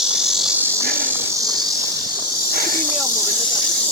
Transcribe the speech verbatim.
Bilmiyorum mu?